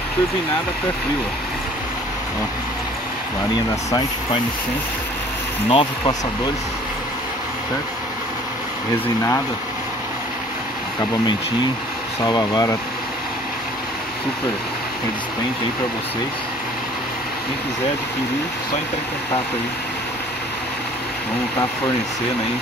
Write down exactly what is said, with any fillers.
turbinada até frio. Ó, varinha da Site, Fine Sense, nove passadores, certo? Resinada, acabamentinho, salva-vara super resistente aí para vocês. Quem quiser adquirir, só entrar em contato aí. Vamos estar fornecendo aí